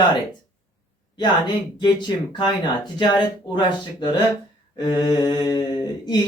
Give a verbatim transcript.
ticaret. Yani geçim kaynağı ticaret, uğraştıkları e, iş.